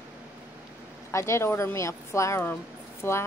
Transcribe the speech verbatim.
I did order me a flower flower